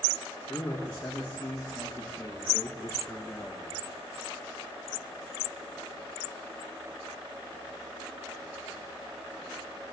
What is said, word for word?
We know the seven seas come before the great mystery now.